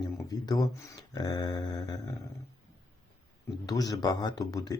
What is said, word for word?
відео. Дуже багато буде